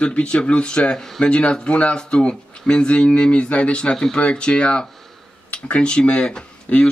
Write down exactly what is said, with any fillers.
do odbicia w lustrze. Będzie nas dwunastu, między innymi znajdę się na tym projekcie ja. Kręcimy już